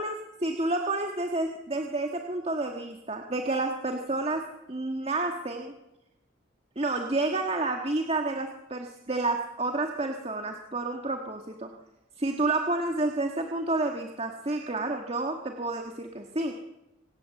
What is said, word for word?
si tú lo pones desde, desde ese punto de vista, de que las personas nacen, no, llegan a la vida de las, de las otras personas por un propósito. Si tú lo pones desde ese punto de vista, sí, claro, yo te puedo decir que sí.